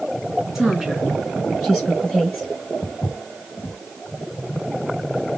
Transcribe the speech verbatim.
Sandra, she spoke with haste.